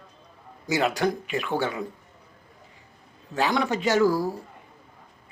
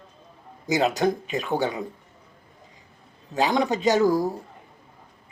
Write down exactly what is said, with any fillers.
మీరు అర్థం చేసుకోగలరని. వేమన పద్యాలు